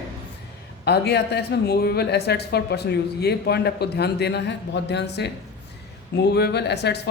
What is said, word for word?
आगे आता है इसमें movable assets for personal use. ये पॉइंट आपको ध्यान देना है बहुत ध्यान से। Movable assets